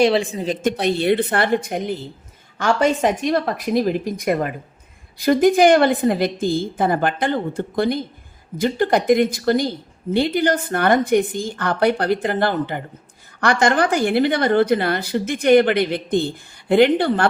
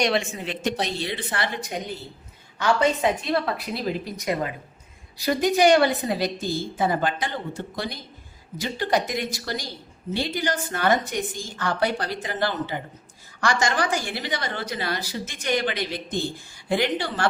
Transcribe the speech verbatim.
చేయవలసిన వ్యక్తిపై ఏడుసార్లు చల్లి ఆపై సజీవ పక్షిని విడిపించేవాడు. శుద్ధి చేయవలసిన వ్యక్తి తన బట్టలు ఉతుక్కొని జుట్టు కత్తిరించుకొని నీటిలో స్నానం చేసి ఆపై పవిత్రంగా ఉంటాడు. ఆ తర్వాత ఎనిమిదవ రోజున శుద్ధి చేయబడే వ్యక్తి రెండు మగ